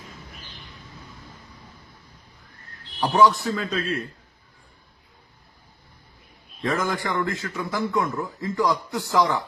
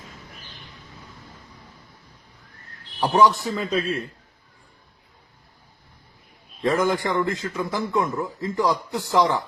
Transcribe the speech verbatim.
approximate ಆಗಿ ಎರಡು ಲಕ್ಷ ರೂಢಿ ಶೀಟ್ರ್ ಅಂತ ಅಂದ್ಕೊಂಡ್ರು ಇಂಟು ಹತ್ತು ಸಾವಿರ